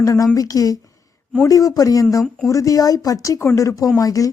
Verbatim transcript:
என்ற நம்பிக்கையை முடிவு பரியந்தம் உறுதியாய் பற்றி கொண்டிருப்போமாகில்